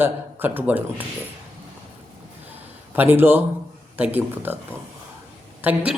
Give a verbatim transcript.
కట్టుబడి ఉంటుంది. పనిలో తగ్గింపు తత్వం తగ్గి